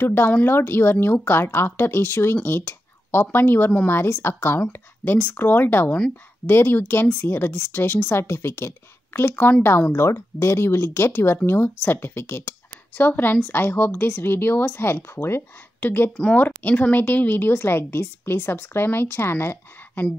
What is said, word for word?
To download your new card after issuing it, open your Momaris account, then scroll down. There you can see registration certificate. Click on download. There you will get your new certificate. So friends, I hope this video was helpful. To get more informative videos like this, please subscribe my channel and